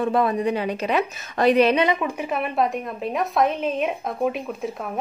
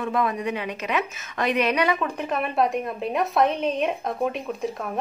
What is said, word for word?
ரூபாய் வந்ததுன்னு நினைக்கிறேன். இது என்னெல்லாம் கொடுத்துருக்காங்கன்னு பார்த்தீங்க அப்படின்னா ஃபைவ் லேயர் கோட்டிங் கொடுத்துருக்காங்க.